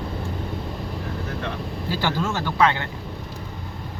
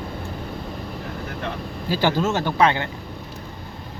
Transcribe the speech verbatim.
นี่จอดตรงนู้นกันตรงป้ายกันเลย